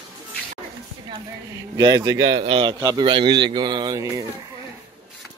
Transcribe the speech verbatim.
Guys, they got uh, copyright music going on in here.